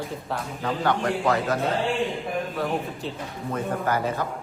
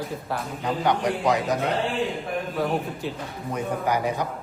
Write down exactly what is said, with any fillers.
เจ็ดสามน้ำหนักปล่อยๆตอนนี้เบอร์หกสิบเจ็ดมวยสไตล์อะไรครับ